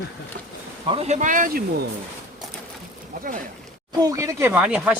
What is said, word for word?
바로 해봐야지 뭐. 맞잖아요. 꼭 이렇게 많이 하시